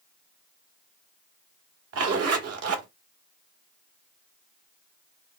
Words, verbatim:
(no speech)